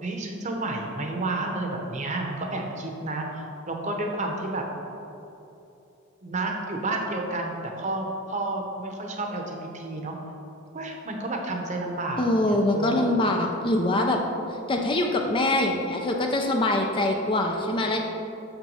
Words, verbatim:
เฮ้ยฉันจะไหวไหมวะอะไรแบบเนี้ยก็แอบคิดนะแล้วก็ด้วยความที่แบบนะอยู่บ้านเดียวกันแต่พ่อพ่อไม่ค่อยชอบ แอล จี บี ที เนาะเว้ยมันก็แบบทำใจลำบากเอออย่างเงี้ยมันก็ลำบากหรือว่าแบบแต่ถ้าอยู่กับแม่อย่างเงี้ยเธอก็จะสบายใจกว่าใช่ไหมแล้ว